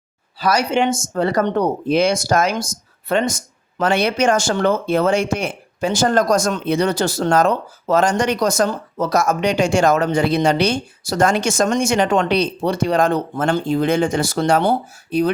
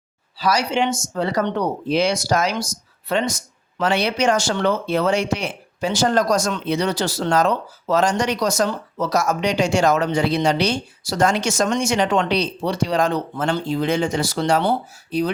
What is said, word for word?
Hi friends, welcome to as times. Friends, మన AP రాష్ట్రంలో ఎవరైతే పెన్షన్ల కోసం ఎదురు చూస్తున్నారో వారందరి కోసం ఒక అప్డేట్ అయితే రావడం జరిగిందండి. సో దానికి సంబంధించినటువంటి పూర్తి వివరాలు మనం ఈ వీడియోలో తెలుసుకుందాము. ఈ